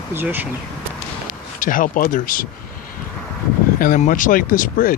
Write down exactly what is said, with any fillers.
position to help others. And then much like this bridge,